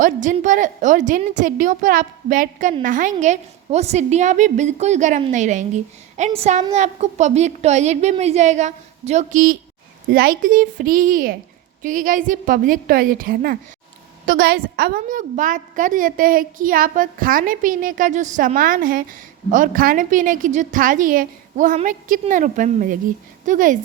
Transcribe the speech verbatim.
और जिन पर और जिन सीढ़ियों पर आप बैठकर नहाएंगे वो सीढ़ियाँ भी बिल्कुल गर्म नहीं रहेंगी। एंड सामने आपको पब्लिक टॉयलेट भी मिल जाएगा जो कि लाइकली फ्री ही है, क्योंकि गाइस ये पब्लिक टॉयलेट है ना। तो गाइस अब हम लोग बात कर लेते हैं कि यहाँ पर खाने पीने का जो सामान है और खाने पीने की जो थाली है वो हमें कितने रुपए में मिलेगी। तो गाइस